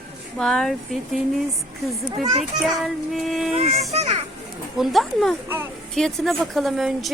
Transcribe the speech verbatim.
Barbie Deniz kızı bebek gelmiş. Bundan mı? Evet. Fiyatına bakalım önce.